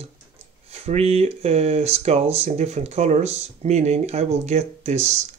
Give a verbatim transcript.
three uh, skulls in different colors, meaning I will get this